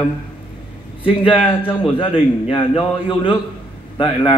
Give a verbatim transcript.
Sinh ra trong một gia đình nhà nho yêu nước tại làng